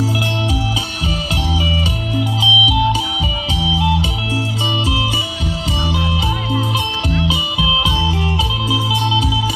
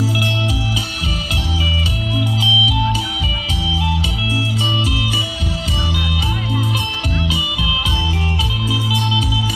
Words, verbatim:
(no speech)